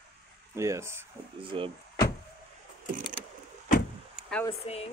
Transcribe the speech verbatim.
Yes. It was, uh... I was saying